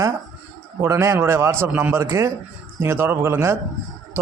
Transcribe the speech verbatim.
உடனே எங்களுடைய வாட்ஸ்அப் நம்பருக்கு நீங்கள் தொடர்பு கொள்ளுங்கள்.